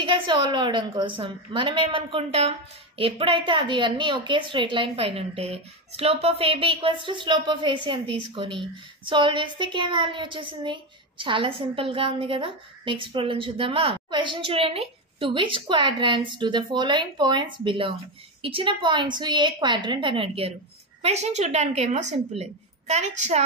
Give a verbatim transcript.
Solve అవడం కోసం మనం ఏమనుకుంటాం, ఎప్పుడైతే అది అన్నీ ఒకే స్ట్రైట్ లైన్ పైన ఉంటే slope of AB equals to slope of AC అని తీసుకొని సాల్వ్ చేస్తే కే వాల్యూ వచ్చేసింది. చాలా సింపుల్గా ఉంది కదా. నెక్స్ట్ ప్రాబ్లం చూద్దామా. క్వశ్చన్ చూడండి. To which క్వాడ్రాంట్స్ do the following points belong. ఇచ్చిన పాయింట్స్ ఏ క్వాడ్రంట్ అని అడిగారు. క్వశ్చన్ చూడడానికేమో సింపులే, కానీ